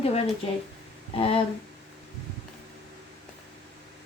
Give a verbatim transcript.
energy. Um,